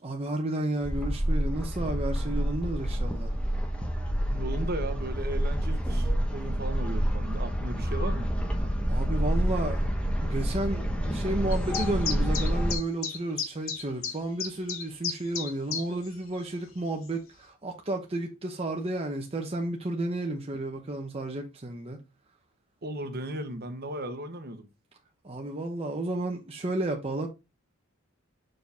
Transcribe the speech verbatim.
Abi harbiden ya, görüşmeyeli. Nasıl abi, her şey yolundadır inşallah. Yolunda ya, böyle eğlenceli bir oyun falan arıyorum ben de. Aklında bir şey var mı? Abi valla geçen şey muhabbeti döndü. Biz Adana'yla böyle oturuyoruz, çay içiyorduk falan. Birisi dedi İsimşehir oynayalım. Orada biz bir başladık muhabbet. Akta akta gitti, sardı yani. İstersen bir tur deneyelim, şöyle bir bakalım saracak mı seni de. Olur, deneyelim. Ben de bayağıdır oynamıyordum. Abi valla o zaman şöyle yapalım.